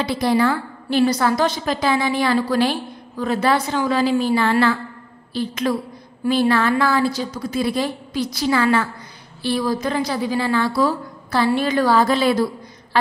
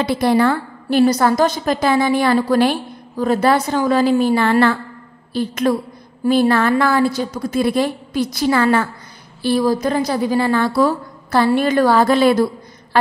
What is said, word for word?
ఇప్పటికైనా నిన్ను సంతోషపెట్టానని అనుకునే వృద్ధాశ్రమంలోని మీ నాన్న ఇట్లు మీ నాన్న అని చెప్పుకు తిరిగే పిచ్చి నాన్న. ఈ ఉత్తరం చదివిన నాకు కన్నీళ్లు ఆగలేదు.